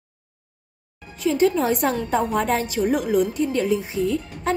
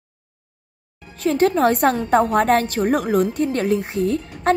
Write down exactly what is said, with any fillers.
Truyền thuyết nói rằng tạo hóa đan chứa lượng lớn thiên địa linh khí, ăn